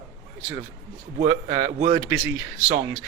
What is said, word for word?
sort of wor- uh, word busy songs.